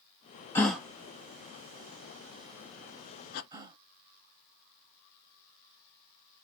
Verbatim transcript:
(no speech)